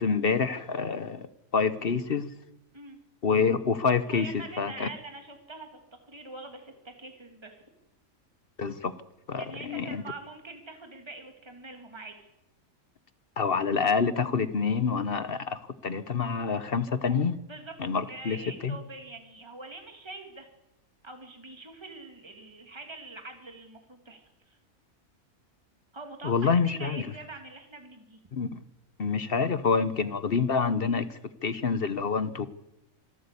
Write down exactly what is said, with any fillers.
امبارح فايف كيسز امم و5 هي كيسز كمان اقل، فكان. انا شفتها في التقرير واخده ستة كيسز بس. بالظبط يعني انت يعني انت، تطلع ممكن تاخد الباقي وتكملهم عادي. او على الاقل تاخد اتنين وانا اخد تلاتة مع خمسة تانيين من بالظبط، الماركت بلايس يعني التاني. طب يعني هو ليه مش شايف ده، او مش بيشوف ال- الحاجه العدل اللي المفروض تحصل؟ هو متوقع والله مش يدينا ايه عارف. زياده عن اللي احنا بنديه؟ م- مش عارف، هو يمكن واخدين بقى عندنا expectations اللي هو انتوا